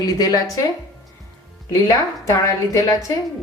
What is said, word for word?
લીધેલા છે, લીલા ધાણા લીધેલા છે,